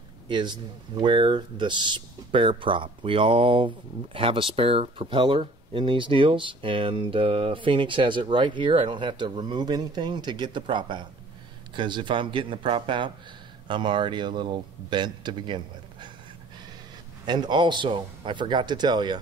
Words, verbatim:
is where the spare prop. We all have a spare propeller in these deals, and uh, Phoenix has it right here. I don't have to remove anything to get the prop out, because if I'm getting the prop out, I'm already a little bent to begin with. And also, I forgot to tell you,